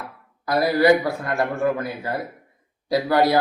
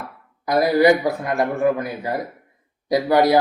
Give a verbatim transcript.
அதில் Vivek Prasanna double role பண்ணியிருக்காரு. Dead பாடியா